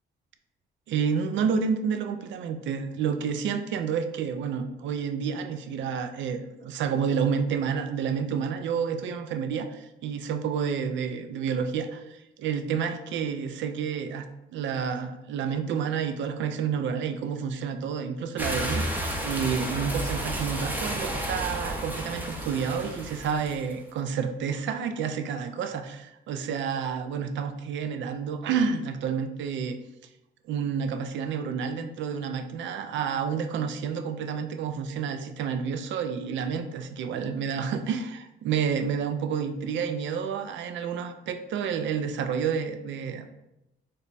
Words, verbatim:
Eh, no logré entenderlo completamente. Lo que sí entiendo es que, bueno, hoy en día ni siquiera, eh, o sea, como de la mente humana, de la mente humana, yo estudio enfermería y sé un poco de, de- de biología. El tema es que sé que hasta la, la mente humana y todas las conexiones neuronales y cómo funciona todo, incluso el A D N, eh, en un porcentaje muy bajo está completamente estudiado y se sabe con certeza qué hace cada cosa. O sea, bueno, estamos generando actualmente una capacidad neuronal dentro de una máquina, aún desconociendo completamente cómo funciona el sistema nervioso y, y la mente, así que igual me da, me, me da un poco de intriga y miedo a- en algunos aspectos el, el desarrollo de, de-